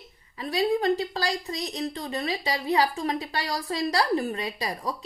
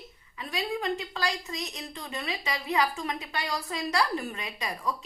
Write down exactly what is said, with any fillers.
And when we multiply three into denominator, we have to multiply also in the numerator. Okay.